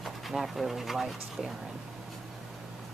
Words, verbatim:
Mac really likes Baron.